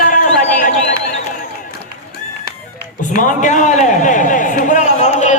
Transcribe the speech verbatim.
उस्मान क्या हाल है?